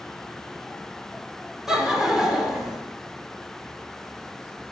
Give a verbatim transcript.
(no speech)